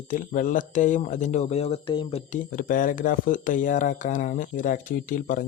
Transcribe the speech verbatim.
ആവശ്യത്തിൽ വെള്ളത്തെയും അതിൻ്റെ ഉപയോഗത്തെയും പറ്റി ഒരു പാരഗ്രാഫ് തയ്യാറാക്കാനാണ് ഈ ഒരു ആക്ടിവിറ്റിയിൽ പറഞ്ഞത്.